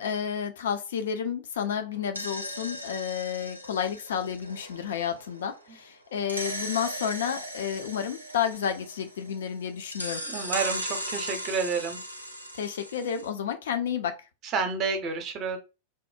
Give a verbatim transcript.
Eee, tavsiyelerim sana bir nebze olsun, eee, kolaylık sağlayabilmişimdir hayatında. Eee, bundan sonra, eee, umarım daha güzel geçecektir günlerin diye düşünüyorum. Umarım. Çok teşekkür ederim. Teşekkür ederim. O zaman kendine iyi bak. Sen de. Görüşürüz.